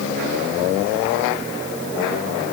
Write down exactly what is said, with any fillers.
(no speech)